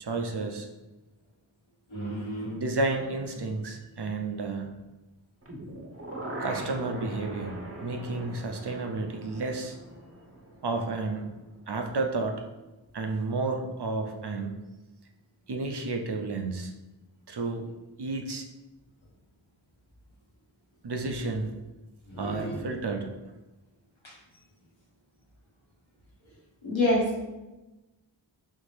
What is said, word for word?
choices, design instincts, and uh, customer behavior, making sustainability less of an afterthought and more of an initiative lens. Through each decision are filtered. Yes,